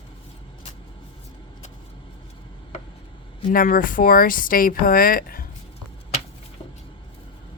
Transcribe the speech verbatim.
Number four, stay put.